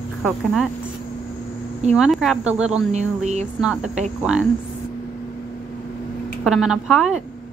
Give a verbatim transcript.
coconut. You want to grab the little new leaves, not the big ones. Put them in a pot